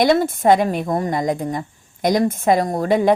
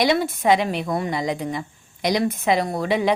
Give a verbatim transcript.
எலுமிச்சை சாறு மிகவும் நல்லதுங்க. எலுமிச்சை சாறு உங்கள் உடலில்